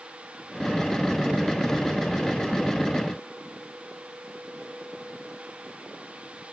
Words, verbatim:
(no speech)